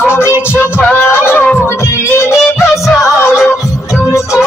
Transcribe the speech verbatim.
में छुपाओ दिल बसाओ तुमको।